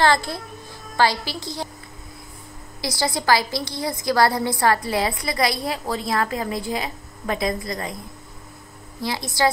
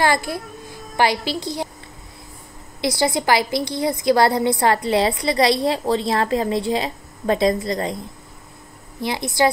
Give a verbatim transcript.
आके पाइपिंग की है, इस तरह से पाइपिंग की है। उसके बाद हमने साथ लेस लगाई है और यहाँ पे हमने जो है बटन्स लगाए हैं। यहाँ इस तरह